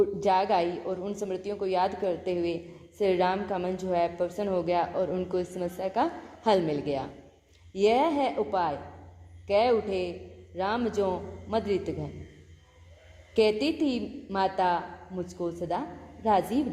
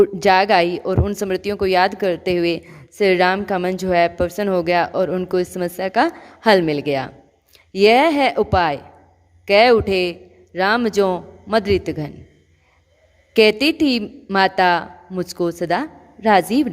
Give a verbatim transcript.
जाग आई और उन स्मृतियों को याद करते हुए श्री राम का मन जो है प्रसन्न हो गया और उनको इस समस्या का हल मिल गया। यह है उपाय, कह उठे राम जो मदृत घन। कहती थी माता मुझको सदा राजीव